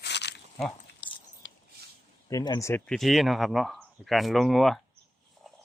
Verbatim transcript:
เนาะเป็นอันเสร็จพิธีเนาะครับเนาะการลงงัว